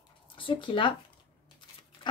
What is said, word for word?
ce qu'il a